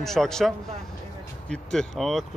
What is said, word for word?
Akşam gitti ama bak